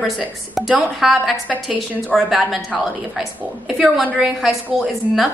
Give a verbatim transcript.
Number six, don't have expectations or a bad mentality of high school. If you're wondering, high school is nothing